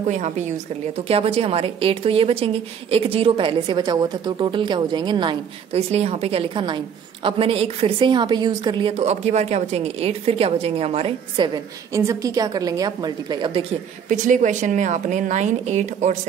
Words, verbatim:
को यहाँ पे यूज कर लिया तो क्या बचे हमारे एट, तो ये बचेंगे, एक जीरो पहले से बचा हुआ था तो टोटल क्या हो जाएंगे नाइन, तो इसलिए यहाँ पे क्या लिखा नाइन। अब मैंने एक फिर से यहाँ पे यूज कर लिया तो अब की बार क्या बचेंगे एट, फिर क्या बचेंगे हमारे सेवन। इन सब की क्या कर लेंगे आप मल्टीप्लाई। अब देखिए पिछले क्वेश्चन में आपने नाइन, एट और